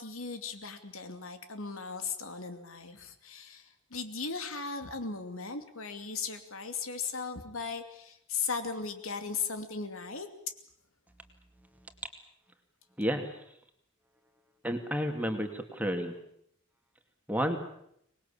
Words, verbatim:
huge back then, like a milestone in life. Did you have a moment where you surprised yourself by suddenly getting something right? Yes, and I remember so clearly. One